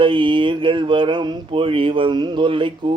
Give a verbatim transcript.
ஈர்கள் வரம் பொழி வந்தொல்லை